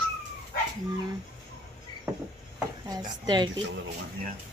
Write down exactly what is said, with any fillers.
Mm. That's dirty. A little one, yeah.